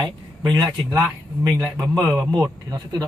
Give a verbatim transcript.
Đấy, mình lại chỉnh lại, mình lại bấm M bấm một thì nó sẽ tự động